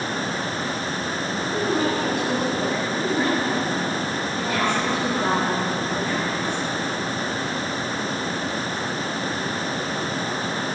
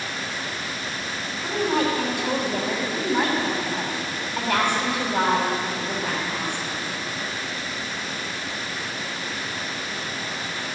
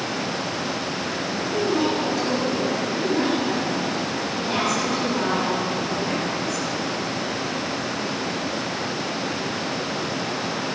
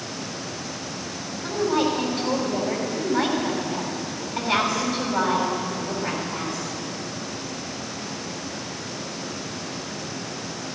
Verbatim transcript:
We might head to a fair we like better and ask her to ride one of the go karts.